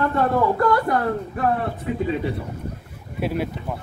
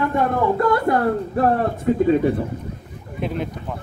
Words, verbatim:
あのお母さんが作ってくれてるの。ヘルメットパス。